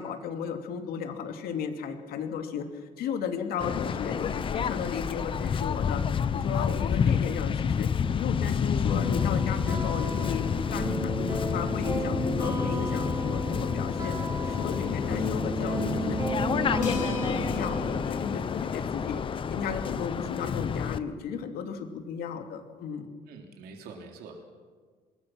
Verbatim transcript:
保证我有充足良好的睡眠才才能够行。其实我的领导就是也有非常的理解我、支持我的，说我觉得这一点上其实不用担心说你到了家之后你大声喊的话会影响工作，会影响我我表现，我这些担忧和焦虑。Yeah, we're not getting in there. 要的，给自己添加了很多不需要这种压力，其实很多都是不必要的。嗯嗯，没错没错。